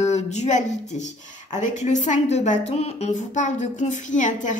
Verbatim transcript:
euh, dualité. Avec le cinq de bâton, on vous parle de conflit intérieur